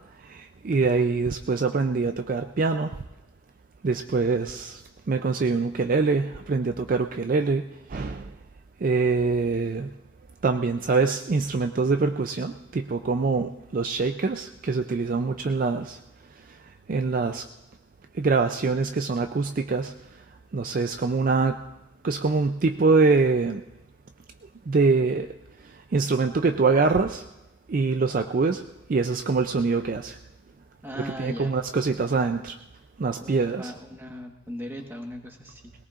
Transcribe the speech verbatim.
Y de ahí después aprendí a tocar piano. Después me conseguí un ukelele, aprendí a tocar ukelele. Eh, también, ¿sabes? Instrumentos de percusión, tipo como los shakers, que se utilizan mucho en las, en las grabaciones que son acústicas. No sé, es como, una, es como un tipo de, de instrumento que tú agarras y lo sacudes y ese es como el sonido que hace. Porque Ah, tiene como ya. unas cositas adentro, unas piedras. Una, una pandereta, una cosa así.